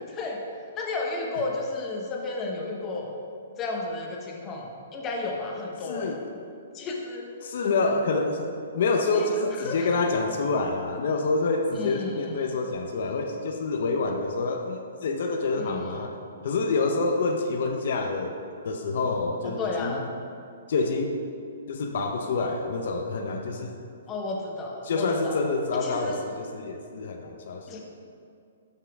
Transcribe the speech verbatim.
对，那你有遇过就是身边人有遇过这样子的一个情况吗？应该有吧，很多欸。是其实是没有可能是没有说就是直接跟他讲出来啊，没有说会直接面对说讲出来，会就是委婉的说，嗯，你真的觉得好吗？嗯，可是有的时候论及婚嫁的的时候，哦，就已对啊，经就已经就是拔不出来的那种，很难，就是哦，我知道，就算是真我知道。哎、的糟其实糕的事，就是也是很难敲醒。